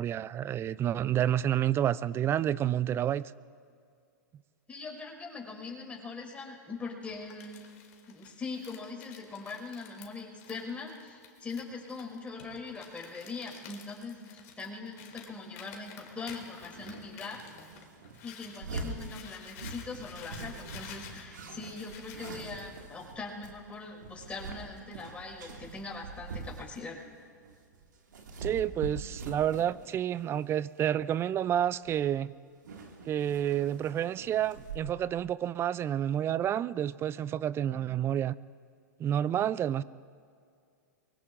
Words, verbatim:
eh, no, de almacenamiento bastante grande, como un terabyte. Sí, yo creo que me conviene mejor esa, porque sí, como dices, de comprarme una memoria externa, siento que es como mucho rollo y la perdería. Entonces también me gusta como llevarme toda la información y la y que en cualquier momento que la necesito solo la saco. Entonces sí, yo creo que voy a optar mejor por buscar una de un terabyte que tenga bastante capacidad. Sí, pues la verdad sí, aunque te recomiendo más que, que de preferencia enfócate un poco más en la memoria RAM, después enfócate en la memoria normal de almacenamiento.